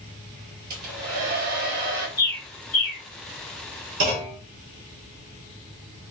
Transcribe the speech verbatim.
(no speech)